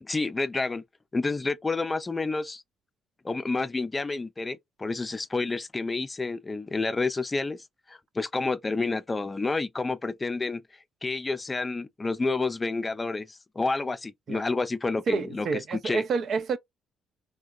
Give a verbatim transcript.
Sí, Red Dragon. Entonces recuerdo más o menos, o más bien ya me enteré, por esos spoilers que me hice en, en, en las redes sociales, pues cómo termina todo, ¿no? Y cómo pretenden que ellos sean los nuevos Vengadores, o algo así, ¿no? Algo así fue lo que, sí, lo sí. que escuché. Eso, eso, eso